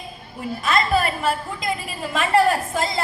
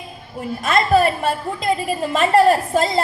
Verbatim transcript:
உன் ஆள்பவன்மார் கூட்டி வருகிற மன்னவர் சொல்ல